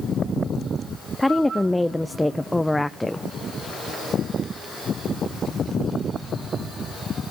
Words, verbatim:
Patty never made the mistake of overacting.